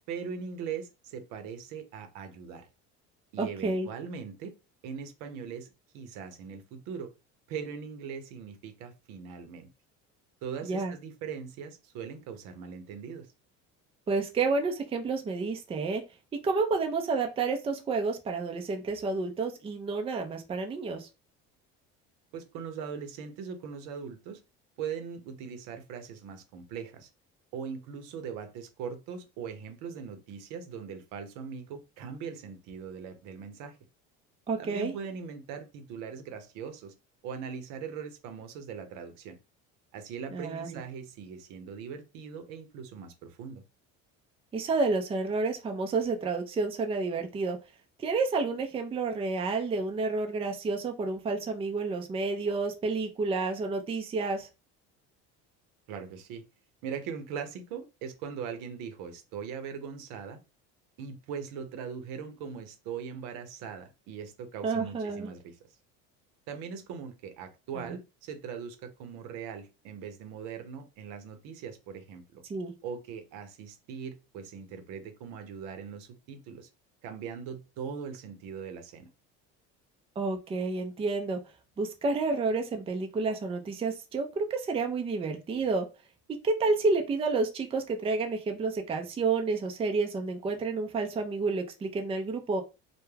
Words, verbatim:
pero en inglés se parece a ayudar. Y Ok. eventualmente en español es quizás en el futuro, pero en inglés significa finalmente. Todas estas Ya. diferencias suelen causar malentendidos. Pues qué buenos ejemplos me diste, ¿eh? ¿Y cómo podemos adaptar estos juegos para adolescentes o adultos y no nada más para niños? Pues con los adolescentes o con los adultos pueden utilizar frases más complejas o incluso debates cortos o ejemplos de noticias donde el falso amigo cambia el sentido de la- del mensaje. Ok. También pueden inventar titulares graciosos o analizar errores famosos de la traducción. Así el Ah, ya. aprendizaje sigue siendo divertido e incluso más profundo. Eso de los errores famosos de traducción suena divertido. ¿Tienes algún ejemplo real de un error gracioso por un falso amigo en los medios, películas o noticias? Claro que sí. Mira que un clásico es cuando alguien dijo estoy avergonzada y pues lo tradujeron como estoy embarazada y esto causó Ajá. muchísimas risas. También es común que Ah, actual se traduzca como real en vez de moderno en las noticias, por ejemplo, sí. o que asistir pues se interprete como ayudar en los subtítulos, cambiando todo el sentido de la escena. Ok, entiendo. Buscar errores en películas o noticias, yo creo que sería muy divertido. ¿Y qué tal si le pido a los chicos que traigan ejemplos de canciones o series donde encuentren un falso amigo y lo expliquen al grupo?